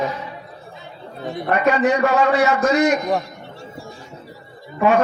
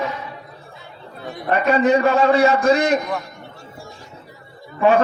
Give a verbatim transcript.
একটা জিনিস বাবা করে ইয়াদ করি